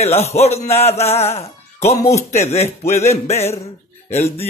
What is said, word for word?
La jornada, como ustedes pueden ver, el día